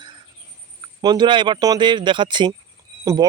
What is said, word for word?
বন্ধুরা এবার তোমাদের দেখাচ্ছি